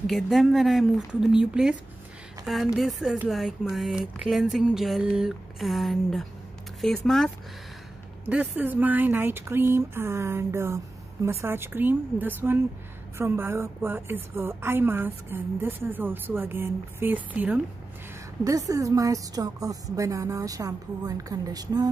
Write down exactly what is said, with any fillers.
get them when I move to the new place. And this is like my cleansing gel and face mask. This is my night cream and uh, massage cream. This one from BioAqua is uh, eye mask, and this is also again face serum. This is my stock of banana shampoo and conditioner.